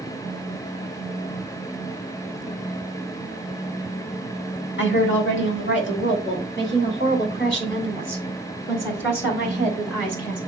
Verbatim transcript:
I heard already on the right the whirlpool, making a horrible crashing under us. Once I thrust out my head with eyes cast